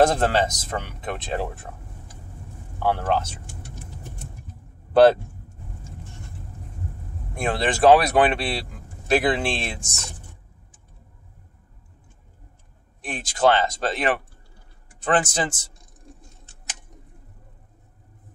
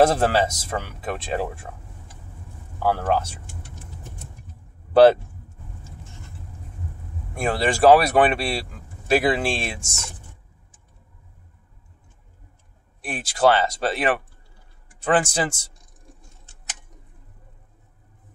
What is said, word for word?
because of the mess from Coach Ed Orgeron on the roster. But, you know, there's always going to be bigger needs each class. But, you know, for instance,